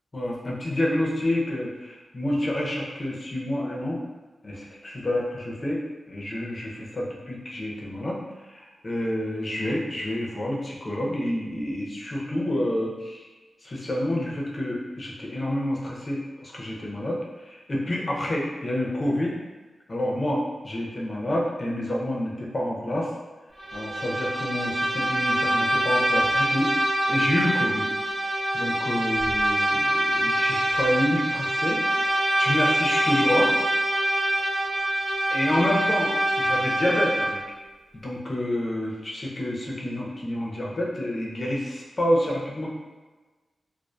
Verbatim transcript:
Voilà, un petit diagnostic, euh, moi je dirais chaque six mois, un an. Et c'est quelque chose voilà, que je fais. Et je, je fais ça depuis que j'ai été malade. Euh, je vais, je vais voir le psychologue et, et surtout, euh, spécialement du fait que j'étais énormément stressé parce que j'étais malade. Et puis après, il y a eu le Covid. Alors moi, j'ai été malade et mes hormones n'étaient pas en place. Alors ça veut dire que mon système immunitaire n'était pas en place du tout. Et j'ai eu le Covid. Donc euh, j'ai failli passer. Dieu merci, je suis toujours là. Et en même temps, j'avais diabète avec. Donc, euh, tu sais que ceux qui ont, qui ont diabète, ils guérissent pas aussi rapidement